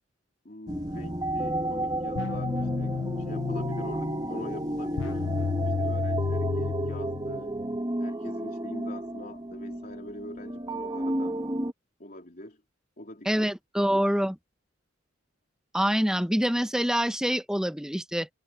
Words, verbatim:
Imm, renkli komik yazılar, işte, şey yapılabilir, orada kutlama yapılabilir. İşte, öğrencilerin gelip yazdığı, herkesin, işte, imzasını attığı vs. böyle öğrenci panoları da olabilir. O da dikkat Evet, doğru. Aynen. Bir de mesela şey olabilir, işte